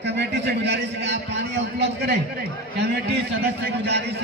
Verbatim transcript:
Committee से गुजारिश है कि आप पानी उपलब्ध करें। कमेटी सदस्य से गुजारिश